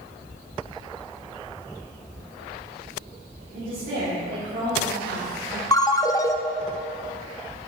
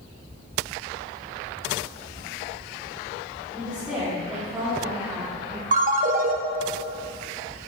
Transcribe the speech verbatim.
In despair, they crawled back out.